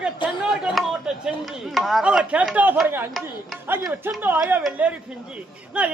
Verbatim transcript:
தென்னாடு மாவட்ட செஞ்சி அவ கேட்டா பாருங்க அஞ்சு அங்கே வச்சிருந்தோம் ஆயா வெள்ளேரி பிஞ்சி நான்